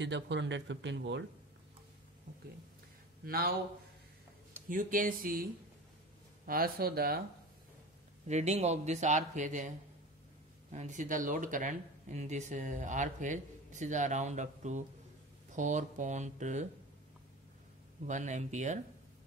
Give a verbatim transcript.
is the four hundred fifteen volt. Okay, now you can see also the reading of this R phase, and this is the load current in this uh, R phase. This is around up to four point one ampere.